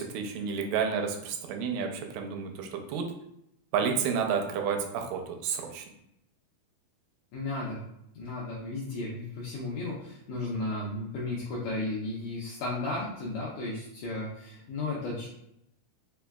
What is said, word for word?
Это еще нелегальное распространение. Я вообще прям думаю, то, что тут полиции надо открывать охоту срочно. Надо, надо везде, по всему миру нужно применить какой-то и и стандарт, да, то есть, э, ну, это